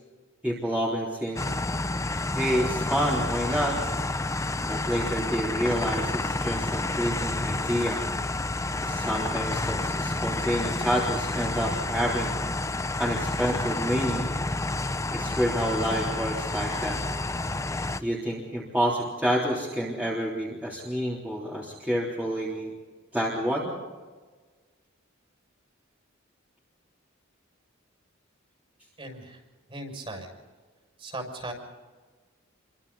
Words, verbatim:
People often think, hey, it's fun, why not? But later they realize it's just a fleeting idea. Sometimes the spontaneous titles end up having unexpected meaning. It's weird how life works like that. Do you think impulsive tattoos can ever be as meaningful as carefully planned one? In hindsight, sometimes